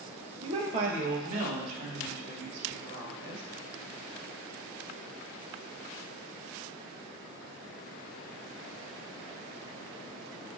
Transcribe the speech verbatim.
You gotta buy the old mill and turn it into a newspaper office.